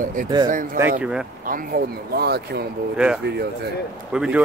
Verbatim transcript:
At the yeah. same time, thank you, man. I'm holding the law accountable with yeah. this videotape. We've been doing